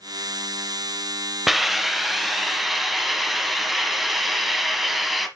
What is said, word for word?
(no speech)